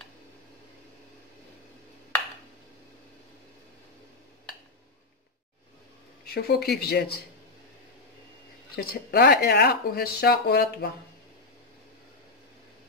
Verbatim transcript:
شوفوا كيف جات جات رائعه وهشه ورطبه.